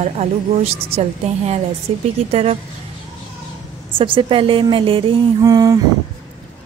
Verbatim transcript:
और आलू गोश्त चलते हैं रेसिपी की तरफ। सबसे पहले मैं ले रही हूँ